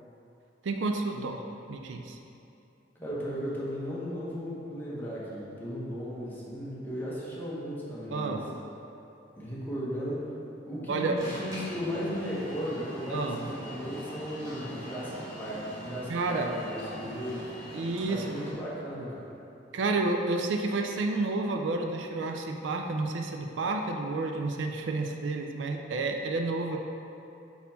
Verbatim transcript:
Tem quantos no Dó? Me diz. Cara, pior que eu também não, não vou lembrar aqui, pelo nome, assim. Eu já assisti alguns também, mas Ah, me recordando. O que eu olha, acho que eu mais me recordo que eu ah, assisti também são Jurassic Park. Jurassic Park cara, dois também. Eu acho isso. muito bacana, cara. Cara, eu, eu sei que vai sair um novo agora do Jurassic Park. Eu não sei se é do Parque, é do World, eu não sei a diferença deles, mas é, ele é novo.